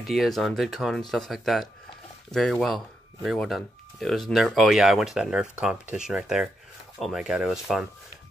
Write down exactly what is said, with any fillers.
ideas on VidCon and stuff like that. Very well. Very well done. It was Nerf. Oh yeah, I went to that Nerf competition right there. Oh my god, it was fun.